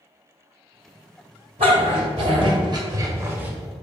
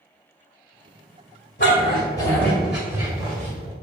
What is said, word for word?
(no speech)